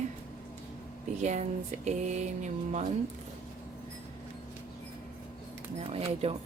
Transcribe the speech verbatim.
begins a new month. And that way I don't